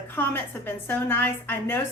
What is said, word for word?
The comments have been so nice. I know